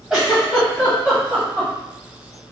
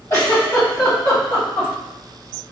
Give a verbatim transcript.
(no speech)